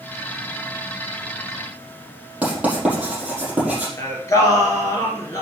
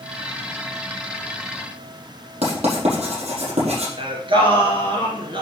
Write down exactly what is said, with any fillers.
Come